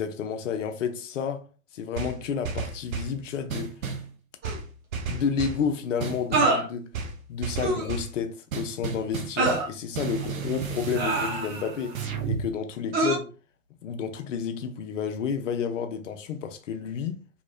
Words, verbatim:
Exactement ça. Et en fait, ça, c'est vraiment que la partie visible, tu vois, de, de l'ego finalement, de, de, de sa grosse tête au sein d'investir. Et c'est ça le gros problème de Mbappé. Et que dans tous les clubs, ou dans toutes les équipes où il va jouer, il va y avoir des tensions parce que lui,